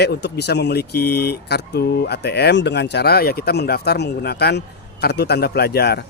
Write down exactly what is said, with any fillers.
untuk bisa memiliki kartu A T M dengan cara ya kita mendaftar menggunakan kartu tanda pelajar.